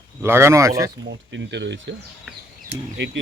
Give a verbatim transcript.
লাগানো আছে, মোট তিনটে রয়েছে। এটি